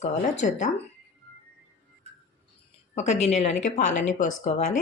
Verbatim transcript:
చేసుకోవాలో చూద్దాం. ఒక గిన్నెలోనికి పాలన్నీ పోసుకోవాలి.